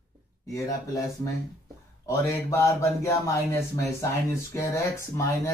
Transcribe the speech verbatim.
ये रहा प्लस में, और एक बार बन गया माइनस में, साइन स्क्वायर एक्स माइनस